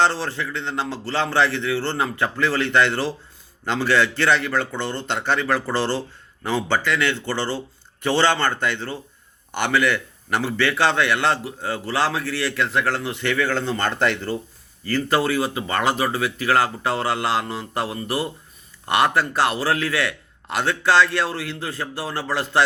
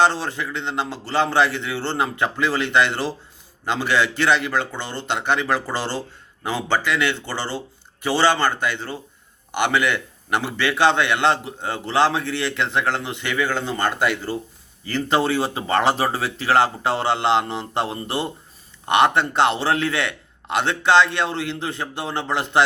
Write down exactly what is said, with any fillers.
ಆರು ವರ್ಷಗಳಿಂದ ನಮ್ಮ ಗುಲಾಮರಾಗಿದ್ರು ಇವರು. ನಮ್ಮ ಚಪ್ಪಲಿ ಹೊಲಿತಾಯಿದ್ರು, ನಮಗೆ ಅಕ್ಕಿ ರಾಗಿ ಬೆಳ್ಕೊಡೋರು, ತರಕಾರಿ ಬೆಳ್ಕೊಡೋರು, ನಮಗೆ ಬಟ್ಟೆ ನೇಯ್ದು ಕೊಡೋರು, ಚೌರ ಮಾಡ್ತಾಯಿದ್ರು. ಆಮೇಲೆ ನಮಗೆ ಬೇಕಾದ ಎಲ್ಲ ಗುಲಾಮಗಿರಿಯ ಕೆಲಸಗಳನ್ನು ಸೇವೆಗಳನ್ನು ಮಾಡ್ತಾಯಿದ್ರು. ಇಂಥವ್ರು ಇವತ್ತು ಭಾಳ ದೊಡ್ಡ ವ್ಯಕ್ತಿಗಳಾಗ್ಬಿಟ್ಟವರಲ್ಲ ಅನ್ನೋಂಥ ಒಂದು ಆತಂಕ ಅವರಲ್ಲಿದೆ. ಅದಕ್ಕಾಗಿ ಅವರು ಹಿಂದೂ ಶಬ್ದವನ್ನು ಬಳಸ್ತಾ